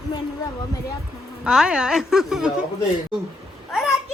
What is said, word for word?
ਮੈਨੂੰ ਲਵਾ ਮੇਰੇ ਹੱਥ ਨਾਲ। ਆਏ ਆਏ।